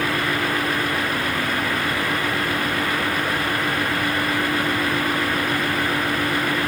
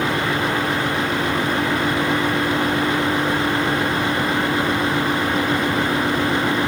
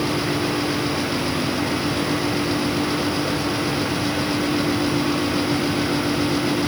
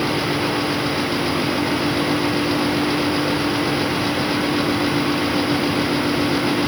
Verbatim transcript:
(no speech)